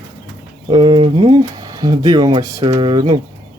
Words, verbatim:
Е, ну, дивимось. Е, ну,